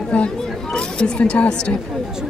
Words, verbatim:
It's fantastic.